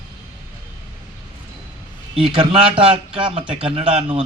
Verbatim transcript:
ಈ ಕರ್ನಾಟಕ ಮತ್ತು ಕನ್ನಡ ಅನ್ನುವ